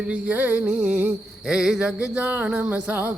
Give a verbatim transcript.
ਨੀ ਇਹ ਜਗ ਜਾਣ ਮਸਾਫ